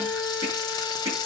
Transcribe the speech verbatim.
(no speech)